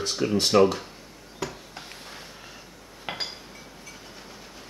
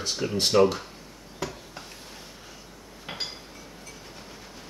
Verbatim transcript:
It's good and snug.